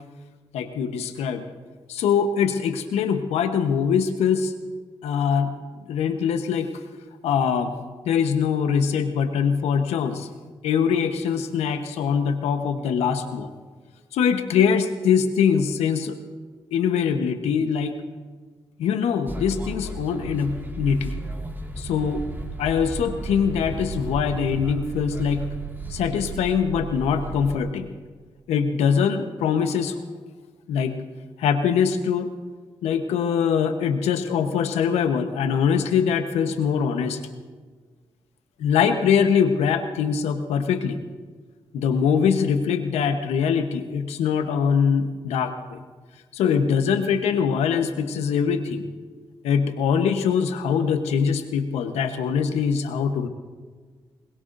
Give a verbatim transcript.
like you described. So it's explain why the movies feels uh, relentless, like uh, there is no reset button for Jones. Every action snacks on the top of the last one. So it creates these things sense invariability, like you know these things won't end up neatly. So I also think that is why the ending feels like satisfying but not comforting. It doesn't promises like happiness to, like uh, it just offers survival, and honestly that feels more honest. Life rarely wrap things up perfectly. The movies reflect that reality. It's not on dark way. So it doesn't pretend violence fixes everything. It only shows how the changes people. That honestly is how to